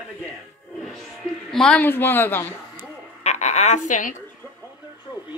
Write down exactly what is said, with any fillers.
Mine was one of them. I, I, I think.